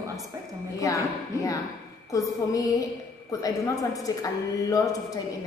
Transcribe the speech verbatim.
aspect. I'm like, yeah, okay. mm. yeah. Because for me, because I do not want to take a lot of time in